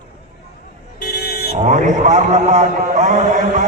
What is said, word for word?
और इस बार लंबा और